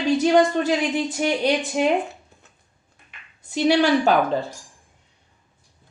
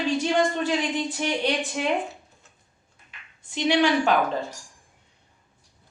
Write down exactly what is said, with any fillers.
બીજી વસ્તુ જે લીધી છે એ છે સિનેમન પાવડર.